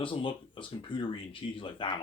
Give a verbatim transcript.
It doesn't look as computery and cheesy like that one.